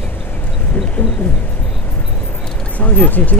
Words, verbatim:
三十一日